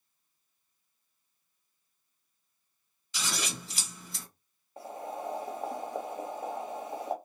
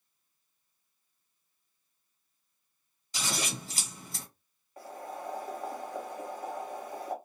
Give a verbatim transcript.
(no speech)